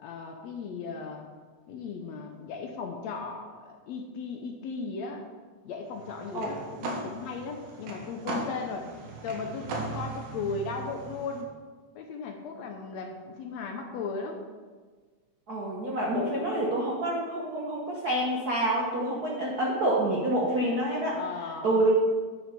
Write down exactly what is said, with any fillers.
ờ, cái gì ờ, cái gì mà dãy phòng trọ Iki Iki gì á, dãy phòng trọ gì á, cũng hay lắm nhưng mà tôi quên tên rồi. Rồi mà tôi tôi coi tôi cười đau bụng luôn. Mấy phim Hàn Quốc làm làm phim hài mắc cười lắm. Ồ, nhưng mà bộ phim đó thì tôi không có không không không có xem sao, tôi không có ấn ấn tượng gì cái bộ phim đó hết á. Ờ tôi